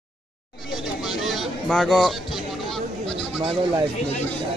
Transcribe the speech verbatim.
Mago Mago life